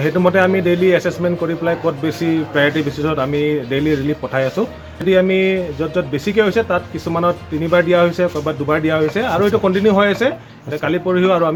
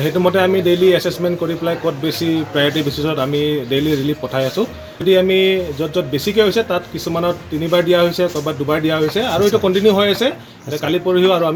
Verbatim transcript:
সেইটো মতে আমি ডেইলি এছেছমেণ্ট কৰি পেলাই ক'ত বেছি প্ৰায়ৰিটি বেচিছত আমি ডেইলি ৰিলিফ পঠাই আছোঁ। যদি আমি য'ত য'ত বেছিকৈ হৈছে তাত কিছুমানত তিনিবাৰ দিয়া হৈছে, ক'ৰবাত দুবাৰ দিয়া হৈছে আৰু এইটো কণ্টিনিউ হৈ আছে কালি পৰহিও আৰু